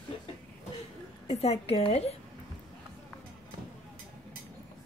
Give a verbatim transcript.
Is that good?